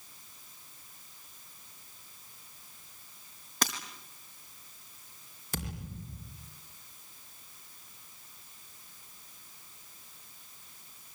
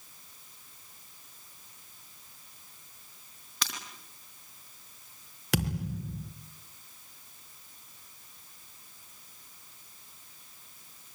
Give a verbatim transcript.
(no speech)